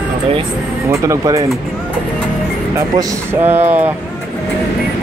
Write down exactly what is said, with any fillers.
Okay, tumutunog pa rin. Tapos uh,